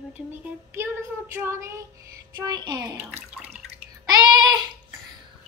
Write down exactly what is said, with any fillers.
We're to make a beautiful drawing, drawing, and